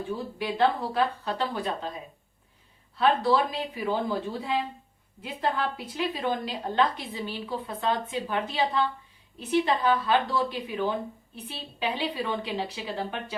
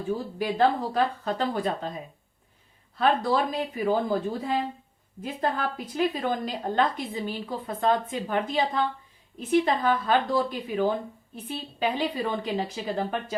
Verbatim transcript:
वजूद बेदम होकर खत्म हो जाता है। हर दौर में फिरौन मौजूद हैं। जिस तरह पिछले फिरौन ने अल्लाह की जमीन को फसाद से भर दिया था, इसी तरह हर दौर के फिरौन इसी पहले फिरौन के नक्शे कदम पर